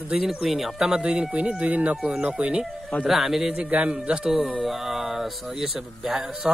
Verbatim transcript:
दुई दिन कुहिनी, हप्तामा दुई दिन कुहिनी, दुई दिन नकुहिनी र हामीले चाहिँ ग्राम जस्तो